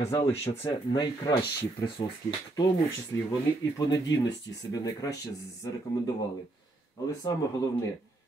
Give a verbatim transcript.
Казали, що це найкращі присоски. В тому числі вони і по надійності себе найкраще зарекомендували. Але саме головне,